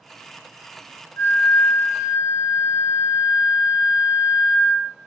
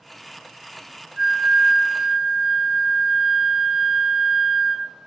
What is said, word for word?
(no speech)